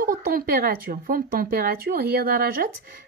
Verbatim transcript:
والتمبيراتور فهم التمبيراتور هي درجة